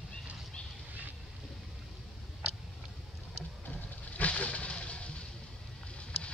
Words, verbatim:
(no speech)